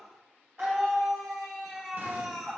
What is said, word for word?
(no speech)